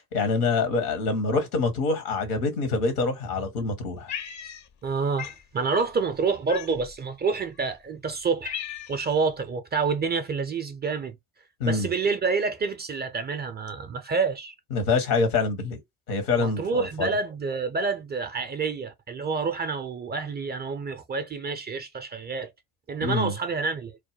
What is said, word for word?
يعني أنا ب لمّا رُحت مطروح أعجبتني، فبقيت أروح على طول مطروح. اه، ما انا رحت مطروح برضو، بس مطروح انت انت الصبح وشواطئ وبتاع والدنيا في اللذيذ جامد. بس إمم. بالليل بقى ايه الاكتيفيتيز اللي هتعملها؟ ما ما فيهاش. ما فيهاش حاجة فعلًا بالليل، هي فعلًا ف مطروح فاضية. بلد بلد عائلية، اللي هو اروح انا واهلي، انا وامي واخواتي، ماشي قشطة شغال. انما انا إمم. واصحابي هنعمل ايه؟